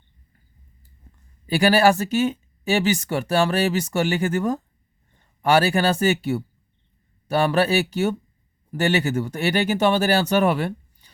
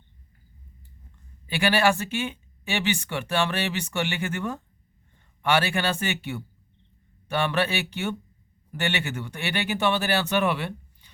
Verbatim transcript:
এখানে আছে কি এ বি স্কোয়ার, তো আমরা এ বি স্কোয়ার লিখে দিব। আর এখানে আছে এ কিউব, তো আমরা এ কিউব দিয়ে লিখে দেব। তো এটাই কিন্তু আমাদের অ্যান্সার হবে।